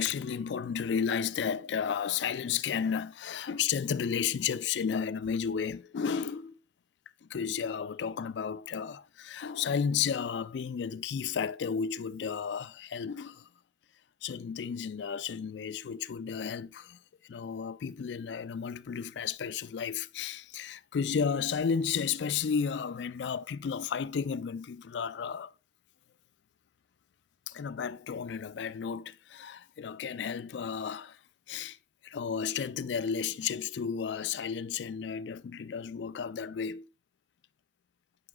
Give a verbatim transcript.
extremely important to realize that uh, silence can uh, strengthen relationships in a, in a major way, because uh, we're talking about uh, silence uh, being uh, the key factor which would uh, help certain things in uh, certain ways, which would uh, help you know uh, people in, uh, in uh, multiple different aspects of life. Because uh, silence, especially uh, when uh, people are fighting and when people are uh, in a bad tone and a bad note, you know, can help uh, you know uh, strengthen their relationships through uh, silence, and uh, it definitely does work out that way.